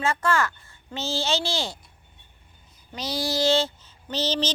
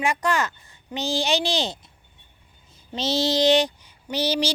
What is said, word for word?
แล้วก็มีไอ้นี่มีมีมี